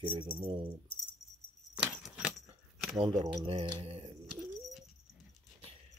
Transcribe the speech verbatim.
けれども、なんだろうね、